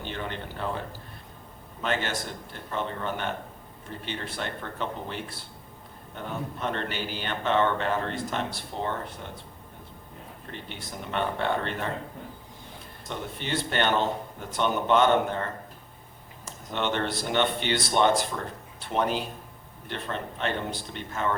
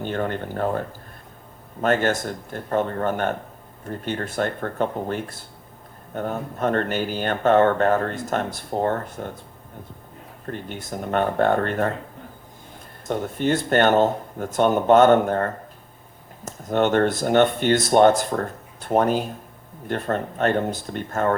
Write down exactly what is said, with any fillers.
You don't even know it. My guess is they'd probably run that repeater site for a couple of weeks at one hundred eighty amp hour batteries times four, so it's, it's a pretty decent amount of battery there. So the fuse panel that's on the bottom there, so there's enough fuse slots for twenty different items to be powered